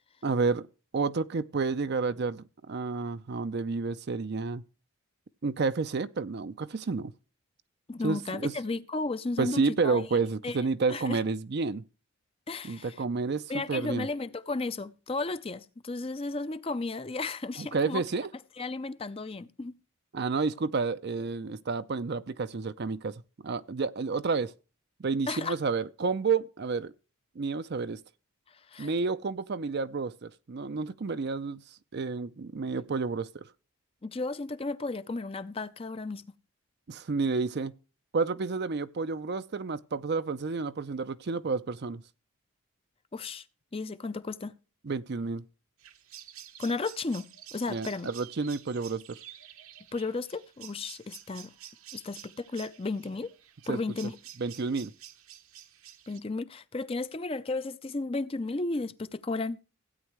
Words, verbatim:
A ver, otro que puede llegar allá a, a donde vives sería un K F C, pero no, un K F C no. No, Entonces, cada vez es es, rico o es un pues sí, sanduchito pero ahí. pues es que usted necesita de comer es bien. Necesita comer es Mira que súper yo me bien. alimento con eso todos los días. Entonces esa es mi comida ¿Un diaria, como que ya K F C? me estoy alimentando bien. Ah, no, disculpa, eh, estaba poniendo la aplicación cerca de mi casa. Ah, ya, eh, otra vez. Reiniciemos, a ver. Combo, a ver, mío, a ver este. Medio combo familiar broster. ¿No, no te comerías eh, un medio pollo broster? Yo siento que me podría comer una vaca ahora mismo. Mire, dice, cuatro piezas de medio pollo broster más papas a la francesa y una porción de arroz chino para dos personas. Ush, ¿y ese cuánto cuesta? Veintiún mil. Con arroz chino. O sea, Eh, espérame. arroz chino y pollo broster. Pollo broster. Ush, está, está espectacular. ¿Veinte mil? Se ¿Por veinte escucha. mil? Veintiún mil. Veintiún mil. Pero tienes que mirar que a veces dicen veintiún mil y después te cobran.